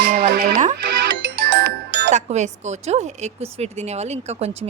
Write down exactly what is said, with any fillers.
తినే వాళ్ళైనా తక్కువ వేసుకోవచ్చు, ఎక్కువ స్వీట్ తినే వాళ్ళు ఇంకా కొంచెం